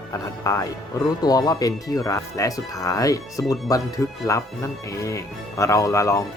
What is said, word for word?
อันถัดไปรู้ตัวว่าเป็นที่รักและสุดท้ายสมุดบันทึกลับนั่นเองเราลอง